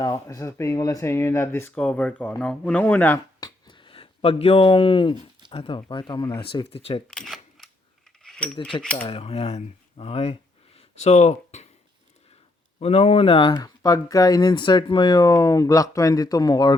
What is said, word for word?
Now, sasabihin ko lang sa inyo yung na-discover ko, no? Unang-una, pag yung, ito, pakita mo na, safety check. Safety check tayo, yan. Okay? So, unang-una, pagka in-insert mo yung Glock twenty-two mo or